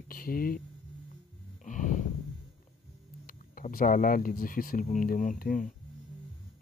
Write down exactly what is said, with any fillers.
Qui comme ça là, il est difficile pour me démonter.